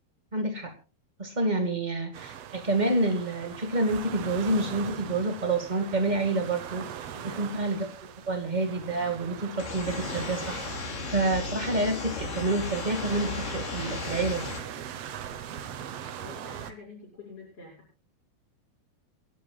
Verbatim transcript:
عندِك حق. أصلًا يعني آآ كمان ال الفكرة إن أنتِ تتجوّزي مش إن أنتِ تتجوّزي وخلاص، اللي هو أنتِ تعملي عيلة برضه، يكون فيها الجو اللي هو الهادي ده، وإن أنتِ تربّي ولادِك تربية صح. فبصراحة العيلة بتفرق كمان والتربية كمان بتفرق في ال في العيلة دي. حاجة إن أنتِ تكوني مرتاحة.